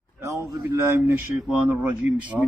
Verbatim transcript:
Euzubillahimineşşeytanirracim. Bismillah.